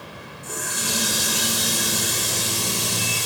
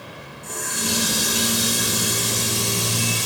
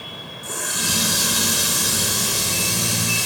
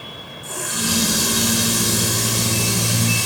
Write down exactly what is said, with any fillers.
(no speech)